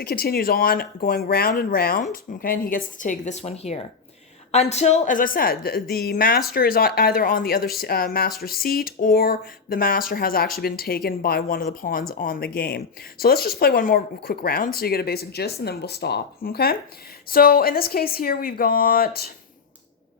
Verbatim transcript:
It continues on going round and round, okay, and he gets to take this one here. Until, as I said, the, the master is either on the other uh, master's seat or the master has actually been taken by one of the pawns on the game. So let's just play one more quick round so you get a basic gist and then we'll stop, okay? So in this case here, we've got